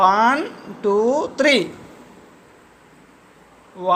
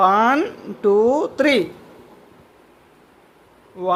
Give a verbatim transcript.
One, two, three.